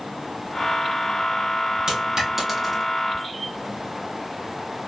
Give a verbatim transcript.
(no speech)